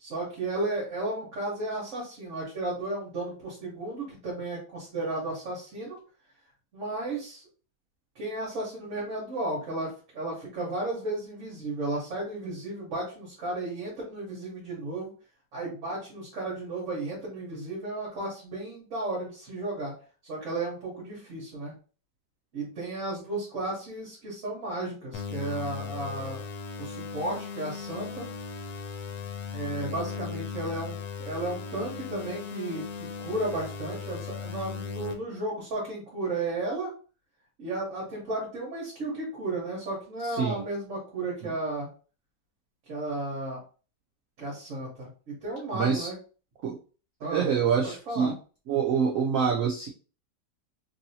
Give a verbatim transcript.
Só que ela, é, ela, no caso, é assassino. O atirador é um dano por segundo, que também é considerado assassino, mas quem é assassino mesmo é a dual, que ela, ela fica várias vezes invisível. Ela sai do invisível, bate nos caras e entra no invisível de novo, aí bate nos caras de novo, aí entra no invisível. É uma classe bem da hora de se jogar, só que ela é um pouco difícil, né? E tem as duas classes que são mágicas, que é a, a, o suporte, que é a Santa. É, basicamente ela é, um, ela é um tanque também que, que cura bastante. No, no jogo só quem cura é ela, e a, a Templário tem uma skill que cura, né? Só que não é Sim. a mesma cura que a, que a, que a Santa. E tem o Mago, Mas, né? Então, é, eu acho que o, o, o Mago, assim,